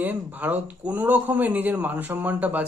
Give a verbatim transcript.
ভারত কোনো রকমে নিজের মান সম্মানটা